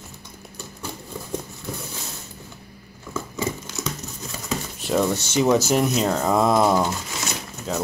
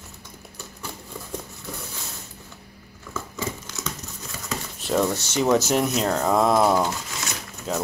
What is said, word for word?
So let's see what's in here. Oh.